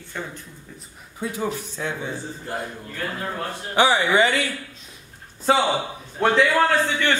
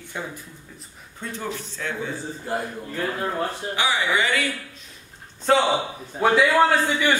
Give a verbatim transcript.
It's twenty-two oh seven. What is this guy going on? You guys never watched that? Alright, ready? So, what they want us to do is